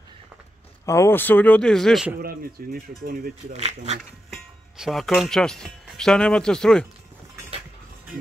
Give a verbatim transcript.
A ovo su ljudi iz Niša? Ovo su radnici iz Niša, oni već rade tamo. Svaka vam čast. Šta nemate struju?